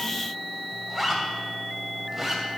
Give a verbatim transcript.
(no speech)